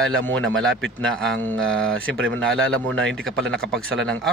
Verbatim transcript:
Alam mo na malapit na ang, uh, siyempre naalala mo na hindi ka pala nakapagsala ng